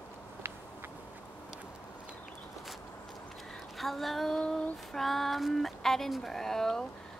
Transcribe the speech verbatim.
Hello from Edinburgh.